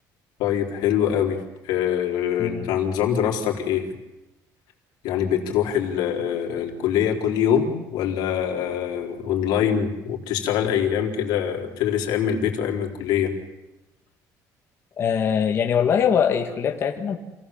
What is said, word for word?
طيب حلو قوي. آه، انت نظام دراستك ايه؟ يعني بتروح ال- آه، الكلية كل يوم ولا آه، اونلاين وبتشتغل ايام كده، بتدرس ايام من البيت وايام من الكلية؟ آه يعني والله هو الكليه بتاعتنا